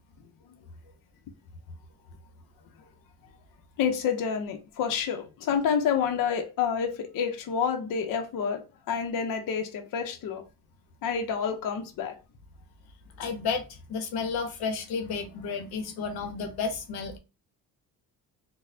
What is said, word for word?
It's a journey for sure. Sometimes I wonder uh, if it's worth the effort, and then I taste a fresh loaf, and it all comes back. I bet the smell of freshly baked bread is one of the best smell